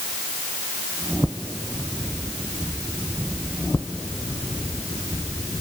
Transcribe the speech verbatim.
(no speech)